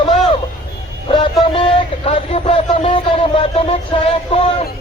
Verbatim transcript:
तमाम प्राथमिक खाजगी प्राथमिक आणि माध्यमिक शाळेतून